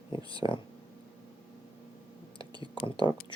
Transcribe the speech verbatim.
І все. Такий контакт.